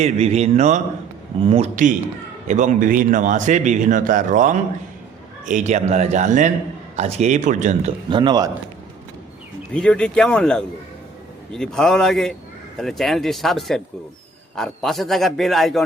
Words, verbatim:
বিভিন্ন মূর্তি এবং বিভিন্ন মাসে বিভিন্ন তার রং, এইটি আপনারা জানলেন। আজকে এই পর্যন্ত, ধন্যবাদ। ভিডিওটি কেমন লাগলো? যদি ভালো লাগে তাহলে চ্যানেলটি সাবস্ক্রাইব করুন আর পাশে থাকা বেল আইকন